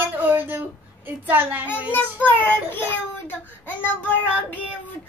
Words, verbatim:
In Urdu, it's our language. And the Urdu, and the Urdu.